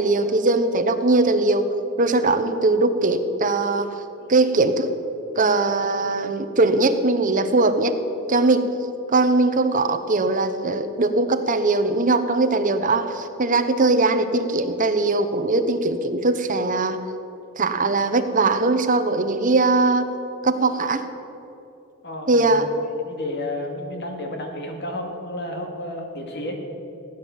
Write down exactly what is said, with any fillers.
liệu thì giờ mình phải đọc nhiều tài liệu, rồi sau đó mình tự đúc kết uh, cái kiến thức uh, chuẩn nhất, mình nghĩ là phù hợp nhất cho mình. Còn mình không có kiểu là được cung cấp tài liệu để mình học trong cái tài liệu đó, nên ra cái thời gian để tìm kiếm tài liệu cũng như tìm kiếm kiến thức sẽ khá là vất vả hơn so với những cái uh, cấp học khác. Ờ, thì uh, để uh, mình đang để mà đăng ký học cao học hoặc là học uh, tiến sĩ ấy